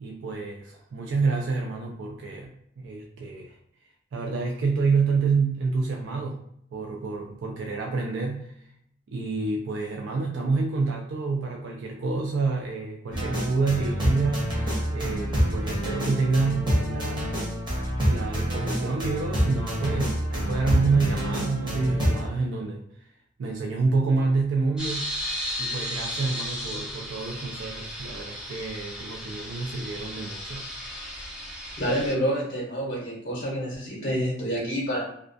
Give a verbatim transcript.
Y pues muchas gracias, hermano, porque este, la verdad es que estoy bastante en- entusiasmado por, por, por querer aprender. Y pues, hermano, estamos en contacto para cualquier cosa, eh, cualquier duda que yo tenga. Eh, pues espero que tengas pues, la, la disposición, Diego. Si no, pues ahí cuadramos una llamada, unas videollamadas en donde me enseñes un poco más de este mundo. Y pues gracias, hermano, por, por todos los consejos. La verdad es que tus opiniones me sirvieron de mucho. Dale, mi bro, este, no, cualquier cosa que necesites, estoy aquí para,